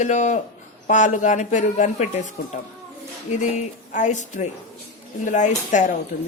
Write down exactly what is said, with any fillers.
ఇందులో పాలు కానీ పెరుగు కానీ పెట్టేసుకుంటాం. ఇది ఐస్ ట్రే, ఇందులో ఐస్ తయారవుతుంది.